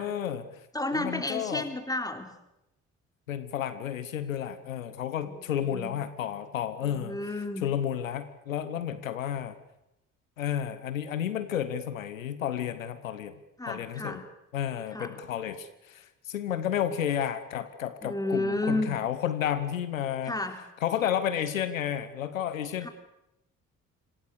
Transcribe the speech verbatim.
ตอนนั้นเป็นเอแล้วมันก็เชียนหรือเปล่าเป็นฝรั่งด้วยเอเชียนด้วยแหละเออเขาก็ชุลมุนแล้วอะต่อต่อเอออืชุลมุมนแล้วแล้วแล้วเหมือนกับว่าอ่าอันนี้อันนี้มันเกิดในสมัยตอนเรียนนะครับตอนเรียนตอค่ะนเรียนหนังสืค่ะออ่าค่ะเป็น college ซึ่งมันก็ไม่โอเคอ่ะกับกับอืกับกลุ่มคนขาวมคนดำที่มาค่ะเขาเข้าใจเราเป็นเอเชียนไงแล้วก็เอเชียนค่ะ